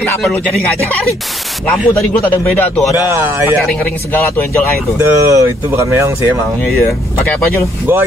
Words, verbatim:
Kenapa lu jadi ngajarin? Lampu tadi gua ada yang beda tuh, ada nah, pakai iya. ring-ring segala tuh Angel Eye tuh. Tuh, itu bukan meong sih emang. Iya. Pakai apa aja lu? Gua